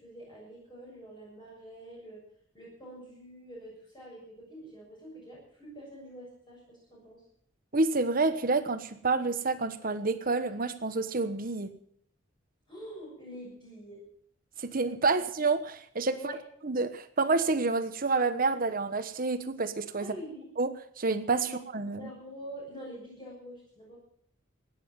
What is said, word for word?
je faisais à l'école, genre la marelle, le, le pendu, euh, tout ça avec mes copines, j'ai l'impression que déjà plus personne joue à ça, je sais pas ce que t'en penses. Oui, c'est vrai. Et puis là, quand tu parles de ça, quand tu parles d'école, moi, je pense aussi aux billes. Oh, les billes. C'était une passion. À chaque fois, Ouais. de... enfin, moi, je sais que je demandais toujours à ma mère d'aller en acheter et tout parce que je trouvais Ah ça oui, beau. J'avais une passion. les euh, Figaro, non les Bigarros, je dis n'importe quoi.